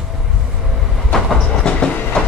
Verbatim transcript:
(no speech)